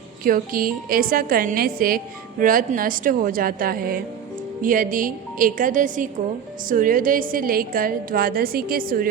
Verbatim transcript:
क्योंकि ऐसा करने से व्रत नष्ट हो जाता है। यदि एकादशी को सूर्योदय से लेकर द्वादशी के सूर्य